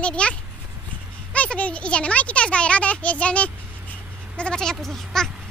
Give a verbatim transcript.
dniach. No i sobie idziemy. Majki też daje radę, jest dzielny. Do zobaczenia później. Pa!